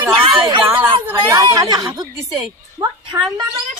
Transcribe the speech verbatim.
হাতত দিছে মোক ঠাণ্ডা মানে